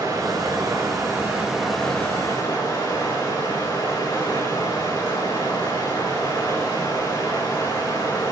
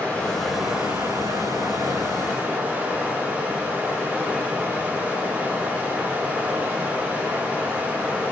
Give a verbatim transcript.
(no speech)